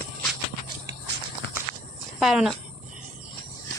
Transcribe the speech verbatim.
পারো না।